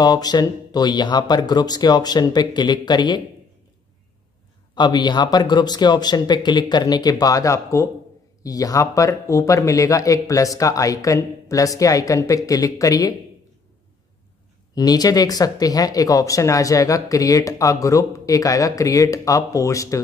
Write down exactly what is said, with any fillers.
Option, तो यहां पर ग्रुप्स के ऑप्शन पे क्लिक करिए। अब यहां पर ग्रुप्स के ऑप्शन पे क्लिक करने के बाद आपको यहां पर ऊपर मिलेगा एक प्लस का आइकन, प्लस के आइकन पे क्लिक करिए। नीचे देख सकते हैं एक ऑप्शन आ जाएगा क्रिएट अ ग्रुप, एक आएगा क्रिएट अ पोस्ट।